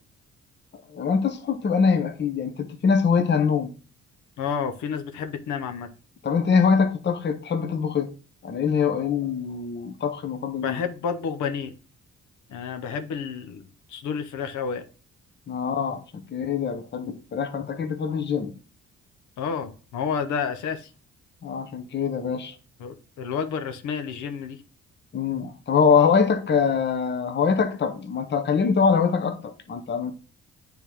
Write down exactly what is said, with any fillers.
ما انت الصبح بتبقى نايم اكيد يعني، انت في ناس هوايتها النوم. اه، في ناس بتحب تنام عامة. طب انت ايه هوايتك في الطبخ؟ بتحب تطبخ ايه؟ يعني ايه اللي هي ايه الطبخ المفضل بالنسبة لك؟ بحب اطبخ بانيه. يعني انا بحب ال- صدور الفراخ اوي. اه عشان كده بتحب الفراخ، فانت اكيد بتحب الجيم. اه، ما هو ده اساسي. اه عشان كده يا باشا. الوجبة الرسمية للجيم دي. مم. طب هو هوايتك آه، هوايتك طب ما انت كلمني طبعا عن هوايتك اكتر، ما انت